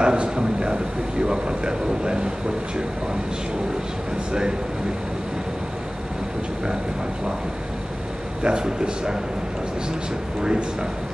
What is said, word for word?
I was coming down to pick you up like that little lamb and put you on his shoulders and say, let me put you back in my flock. That's what this sacrament does. Isn't this a great sacrament?